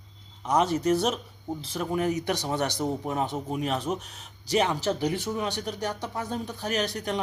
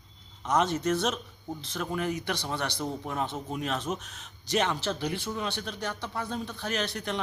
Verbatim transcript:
आज इथे जर दुसरं कोणी इतर समाज असतो, ओपन असो कोणी असो, जे आमच्या दलित सोडून असेल तर ते आत्ता पाच दहा मिनिटात खाली असते. त्यांना